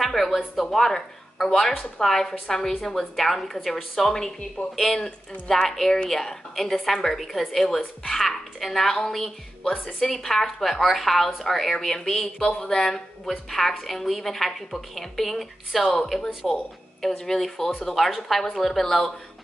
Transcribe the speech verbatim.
December was the water. Our water supply for some reason was down because there were so many people in that area in December because it was packed. And not only was the city packed, but our house, our Airbnb, both of them was packed, and we even had people camping. So it was full. It was really full. So the water supply was a little bit low.